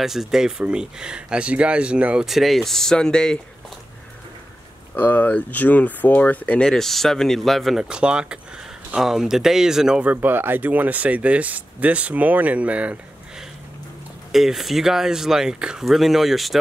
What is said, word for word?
This is day for me. As you guys know, today is Sunday, uh, June fourth, and it is seven eleven o'clock. Um, the day isn't over, but I do want to say this. This morning, man, if you guys like really know your stuff,